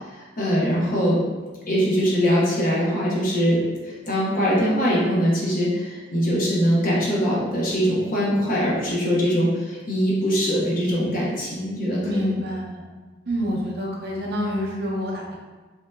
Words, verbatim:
呃，然后也许就是聊起来的话，就是当挂了电话以后呢，其实你就是能感受到的是一种欢快，而不是说这种依依不舍的这种感情，你觉得可以吗？明白，嗯，我觉得可以，相当于是我打